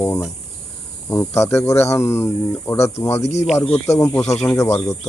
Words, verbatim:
নাই, তাতে করে এখন ওটা তোমাদেরকেই বার করতে এবং প্রশাসনকে বার করতে